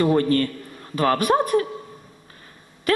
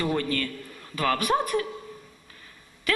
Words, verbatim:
Сьогодні два абзаци.